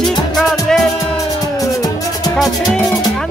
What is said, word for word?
Citadel Catering